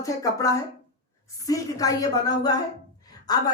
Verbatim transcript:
है कपड़ा है, सिल्क का ये बना हुआ है। अब